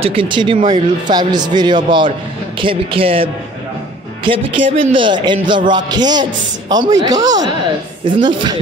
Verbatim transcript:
To continue my fabulous video about Kebby Keb, Kebby Keb and the and the Rockettes. Oh my God! Yes. Isn't that fabulous?